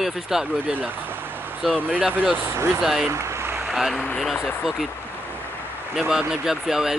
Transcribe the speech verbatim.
If you start grow dreadlocks. So I have to just resign and you know say fuck it. Never have no job for a while.